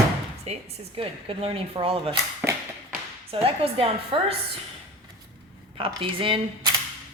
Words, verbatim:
See, this is good. Good learning for all of us. So that goes down first. Pop these in.